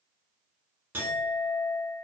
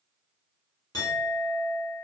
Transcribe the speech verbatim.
(no speech)